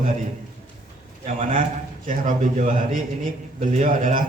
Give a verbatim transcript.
Jawahari. Yang mana Syekh Rabi Jawahari ini beliau adalah